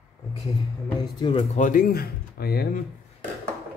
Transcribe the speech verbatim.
Okay, am I still recording? I am.